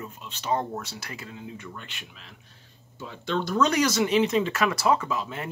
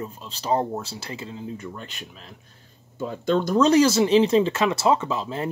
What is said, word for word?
of, of Star Wars and take it in a new direction, man. But there, there really isn't anything to kind of talk about, man.